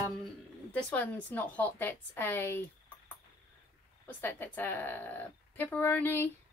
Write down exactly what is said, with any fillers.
Um, this one's not hot. That's a, what's that? That's a pepperoni.